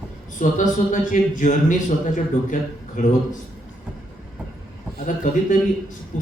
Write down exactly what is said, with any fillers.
स्वतः स्वतःची एक जर्नी स्वतःच्या डोक्यात घडवत असतो. आता कधीतरी